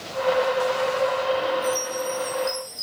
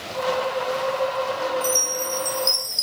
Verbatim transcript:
(no speech)